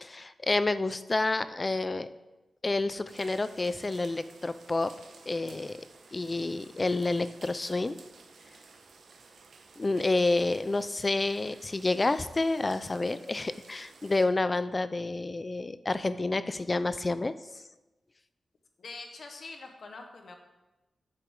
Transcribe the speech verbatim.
Eh, me gusta, eh, el subgénero que es el electropop, eh, y el electro swing. Mm, eh, no sé si llegaste a saber de una banda de Argentina que se llama Siames. De hecho, sí, los conozco y me